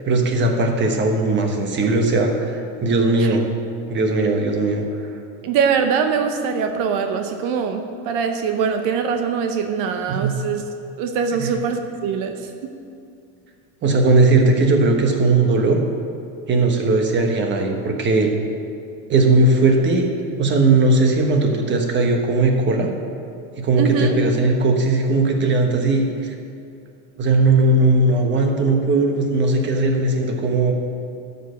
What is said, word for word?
Pero es que esa parte es aún más sensible, o sea, Dios mío, Dios mío, Dios mío. De verdad me gustaría probarlo, así como para decir, bueno, tiene razón o decir, nada, ustedes, ustedes son súper sensibles. O sea, con decirte que yo creo que es como un dolor que no se lo desearía a nadie, porque es muy fuerte y, o sea, no sé si de pronto tú te has caído como de cola y como que te Ujú. pegas en el coxis y como que te levantas y, o sea, no, no, no, no aguanto, no puedo, no sé qué hacer, me siento como,